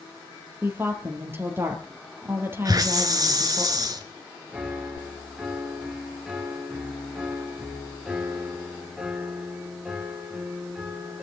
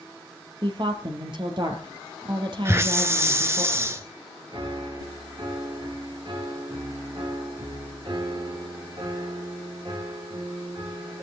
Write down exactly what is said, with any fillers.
We fought them until dark, all the time driving them before.